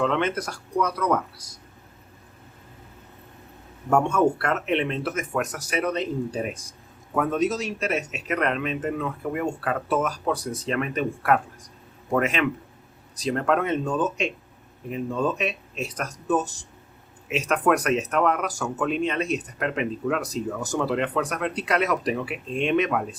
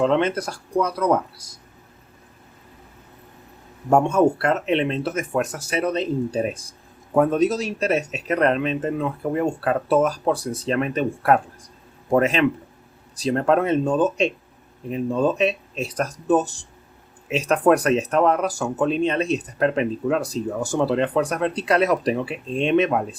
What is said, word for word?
Solamente esas cuatro barras. Vamos a buscar elementos de fuerza cero de interés. Cuando digo de interés es que realmente no es que voy a buscar todas por sencillamente buscarlas. Por ejemplo, si yo me paro en el nodo E, en el nodo E, estas dos, esta fuerza y esta barra son colineales y esta es perpendicular. Si yo hago sumatoria de fuerzas verticales, obtengo que E M vale